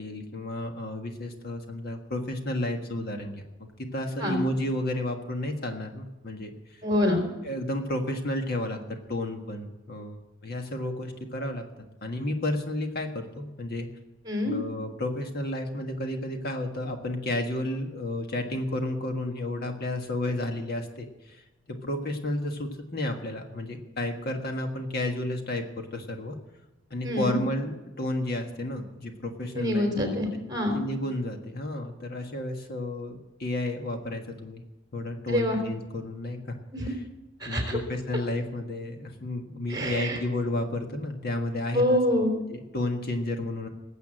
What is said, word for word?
येईल किंवा अ, विशेषतः समजा प्रोफेशनल लाईफचं उदाहरण घ्या. मग तिथं असं हां. इमोजी वगैरे वापरून नाही चालणार ना, म्हणजे हो ना. एकदम प्रोफेशनल ठेवावं लागतं टोन पण. अ, ह्या सर्व गोष्टी कराव्या लागतात आणि मी पर्सनली काय करतो म्हणजे अ, हं. प्रोफेशनल लाईफमध्ये कधी-कधी काय होतं आपण कॅज्युअल अ, चॅटिंग करून-करून एवढं आपल्याला सवय झालेली असते. ते प्रोफेशनलचं सुचत नाही आपल्याला. म्हणजे टाइप करताना आपण कॅज्युअलच टाइप करतो सर्व आणि हं. फॉर्मल टोन जी असते ना, जी ते प्रोफेशनल निघून लाईफमध्ये जाते. पाहिजे, ती हां. निघून जाते. हां, तर अशा वेळेस अ, एआय वापरायचा तुम्ही. थोडा अरे टोन वाह! चेंज करून नाही का. प्रोफेशनल लाईफमध्ये मी एआय कीबोर्ड वापरतो ना, त्यामध्ये आहे तसं हो. म्हणजे टोन चेंजर म्हणून